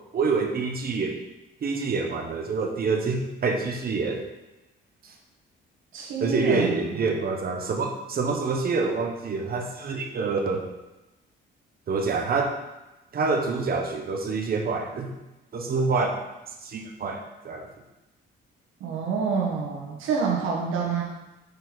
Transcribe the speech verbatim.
我以为第一季第一季演完了，结果第二季还继续演，而且越演越夸张，什么什么什么系列我忘记了，它是一个怎么讲？它它的主角群都是一些坏人，都是坏十七个坏人这样子。哦，是很红的吗？